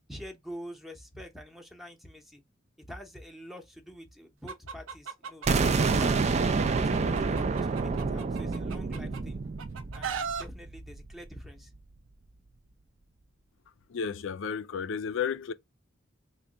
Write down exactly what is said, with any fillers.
shared goals, respect, and emotional intimacy. It has a lot to do with uh, both parties, you know, to make it out. So it's a long life thing, and definitely there's a clear difference. Yes, you are very correct. There's a very clear.